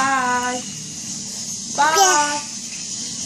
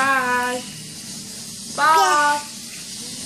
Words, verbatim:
Bye. Bye.